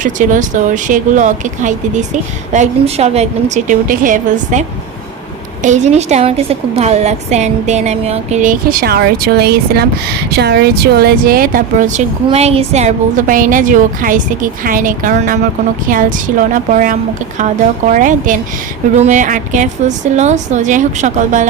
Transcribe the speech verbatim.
ছিল, তো সেগুলো ওকে খাইতে দিছি, একদম সব একদম চেটে উঠে খেয়ে ফেলছে। এই জিনিসটা আমার কাছে খুব ভালো লাগছে। অ্যান্ড দেন আমি ওকে রেখে শাওয়ারে চলে গেছিলাম। শাওয়ারে চলে যেয়ে তারপর হচ্ছে ঘুমায় গেছে, আর বলতে পারি না যে ও খাইছে কি খায় না, কারণ আমার কোনো খেয়াল ছিল না। পরে আম্মুকে খাওয়া দাওয়া করে দেন রুমে আটকায় ফেলছিল। সো যাই হোক সকালবেলা